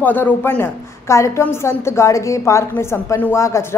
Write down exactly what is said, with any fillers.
पौधारोपण कार्यक्रम संत गाडगे पार्क में संपन्न हुआ। कचरा